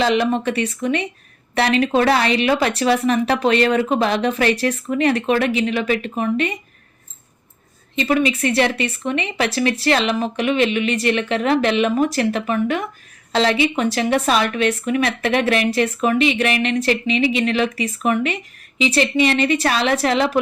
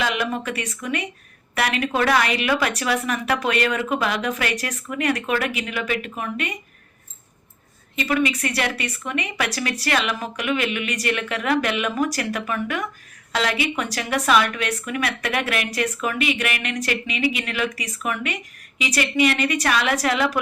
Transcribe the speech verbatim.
అల్లం ముక్క తీసుకుని దానిని కూడా ఆయిల్లో పచ్చివాసన అంతా పోయే వరకు బాగా ఫ్రై చేసుకుని అది కూడా గిన్నెలో పెట్టుకోండి. ఇప్పుడు మిక్సీ జార్ తీసుకుని పచ్చిమిర్చి, అల్లం ముక్కలు, వెల్లుల్లి, జీలకర్ర, బెల్లము, చింతపండు అలాగే కొంచెంగా సాల్ట్ వేసుకుని మెత్తగా గ్రైండ్ చేసుకోండి. ఈ గ్రైండ్ అయిన చట్నీని గిన్నెలోకి తీసుకోండి. ఈ చట్నీ అనేది చాలా చాలా